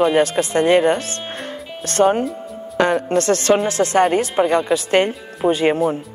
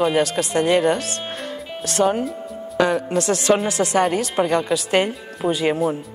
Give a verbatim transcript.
Les castelleres són, eh, són necessaris perquè el castell pugi amunt.